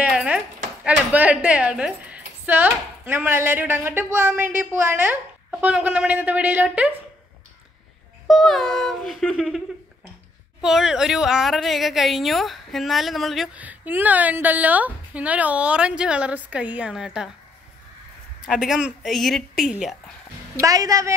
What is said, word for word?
ആണ് അല്ല ബർത്ത്ഡേ ആണ്. സോ നമ്മളെല്ലാവരും ഇവിടെ അങ്ങോട്ട് പോകാൻ വേണ്ടി പോവാണ്. അപ്പോൾ നമുക്ക് നമ്മുടെ ഇന്നത്തെ വീഡിയോയിലോട്ട് പോവാം. ഇപ്പോൾ ഒരു ആറരയൊക്കെ കഴിഞ്ഞു. എന്നാലും നമ്മളൊരു ഇന്ന് ഉണ്ടല്ലോ ഇന്നൊരു ഓറഞ്ച് കളർ സ്കൈ ആണ് കേട്ടോ, അധികം ഇരുട്ടിയില്ല. By the way